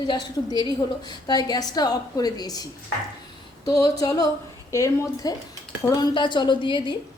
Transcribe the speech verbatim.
Just একটু দেরি হলো তাই গ্যাসটা অফ করে দিয়েছি। তো চলো এর মধ্যে ফোড়নটা চলো দিয়ে দিই।